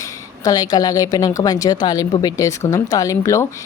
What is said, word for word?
కళాయి అలాగైపోయినాక మంచిగా తాలింపు పెట్టేసుకుందాం. తాలింపులో